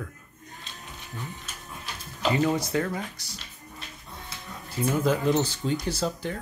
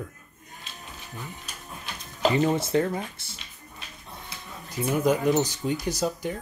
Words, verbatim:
Do you know it's there, Max? Do you know that little squeak is up there?